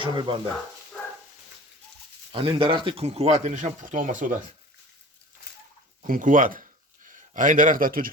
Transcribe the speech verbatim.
همه بنده این درخت کمکوات اینش هم پخته آمده است کمکوات این درخت در توجیک